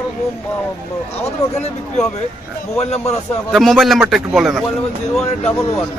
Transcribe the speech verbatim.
আমাদের ওখানে বিক্রি হবে। মোবাইল নাম্বার আছে, মোবাইল নাম্বারটা একটু বলেন। Mobile number zero one eight double one